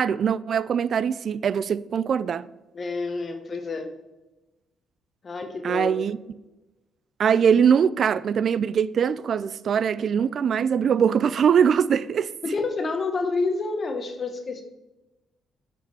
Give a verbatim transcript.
não é o comentário em si, é você concordar. É, pois é. Ai, que droga. Aí, aí ele nunca, mas também eu briguei tanto com essa história que ele nunca mais abriu a boca pra falar um negócio desse. Porque no final não valoriza, né, o esforço que